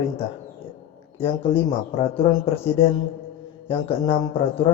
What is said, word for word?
Perintah. Yang kelima, peraturan presiden. Yang keenam, peraturan